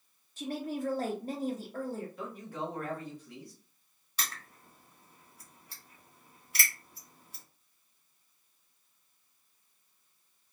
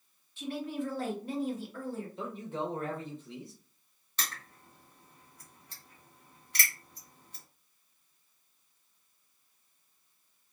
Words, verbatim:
She made me relate many of the earlier... Don't you go wherever you please?